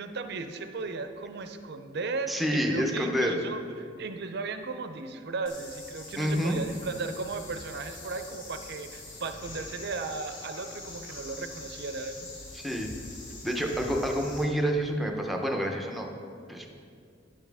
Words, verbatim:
También se podía como esconder. Sí, esconder. Incluso, incluso habían como disfraces, y creo que uno uh-huh. se podía disfrazar como de personajes por ahí, como para que, para escondérsele a, al otro, como que no lo reconociera. Sí, de hecho, algo, algo muy gracioso que me pasaba, bueno, gracioso no, pues